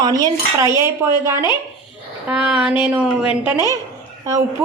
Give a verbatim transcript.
onions fry అయిపోయగానే నేను వెంటనే ఉప్పు